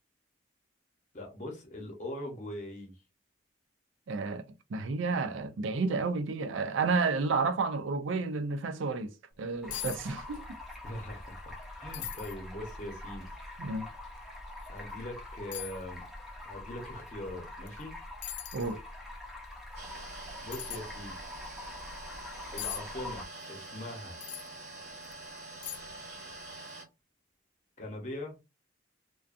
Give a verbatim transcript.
لا بص، الأوروجواي. آه ما هي بعيدة قوي دي. آه أنا اللي أعرفه عن الأوروجواي إن فيها سواريز آه بس. طيب بص يا سيدي، مم. هديلك آه، هديلك اختيارات ماشي. قول. بص يا سيدي، العاصمة اسمها كانبيرا،